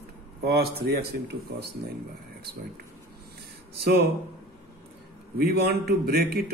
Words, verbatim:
cos three x into cos nine by x by two. So we want to break it